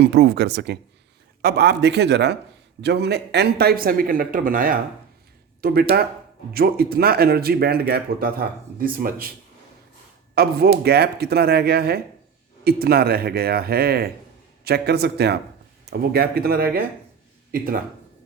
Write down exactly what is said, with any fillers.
Improve कर सकें। अब आप देखें ज़रा, जब हमने एन टाइप सेमीकंडक्टर बनाया तो बेटा जो इतना एनर्जी बैंड गैप होता था दिस मच, अब वो गैप कितना रह गया है, इतना रह गया है। चेक कर सकते हैं आप, अब वो गैप कितना रह गया, इतना।